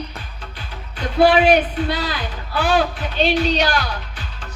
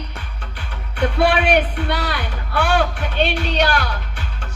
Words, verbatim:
the forest man of India.